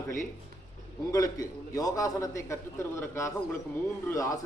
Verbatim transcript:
உங்களுக்கு யோகாசனத்தை கற்றுத்தருவதற்காக உங்களுக்கு மூன்று ஆசனம்